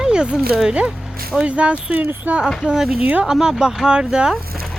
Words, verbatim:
Yazın da öyle. O yüzden suyun üstüne atlanabiliyor ama baharda